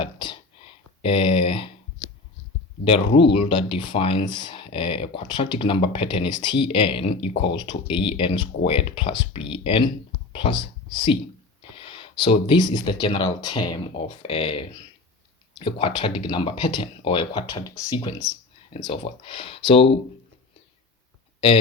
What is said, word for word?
that uh, the rule that defines a quadratic number pattern is T n equals to a n squared plus b n plus c. So this is the general term of a, a quadratic number pattern or a quadratic sequence and so forth. So